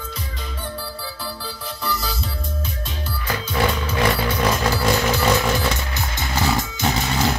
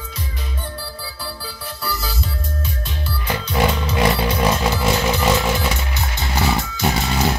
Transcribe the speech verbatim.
(no speech)